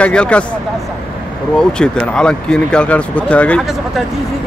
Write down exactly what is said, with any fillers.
geelkaas war waa u jeedaan calankii ninka halkaas ku taagay